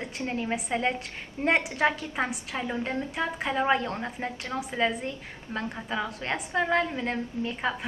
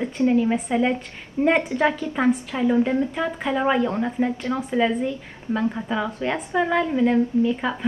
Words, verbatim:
እችንን የመሰለች ነጭ ጃኬት አንስቻለሁ እንደምታዩት ከለሯ የእውነት ነጭ ነው ስለዚህ መንካት ራሱ ያስፈራል ምንም ሜካፕ